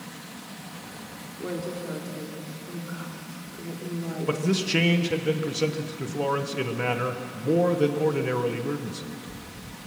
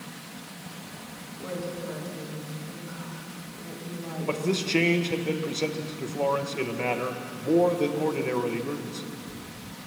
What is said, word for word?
But this change had been presented to Florence in a manner more than ordinarily burdensome.